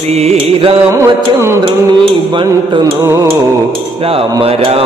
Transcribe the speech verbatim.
శ్రీరామచంద్రుని బంటును రామ రామ